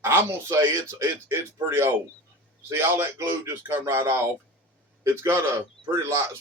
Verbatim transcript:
I'm gonna say it's it's it's pretty old. See, all that glue just come right off. It's got a pretty light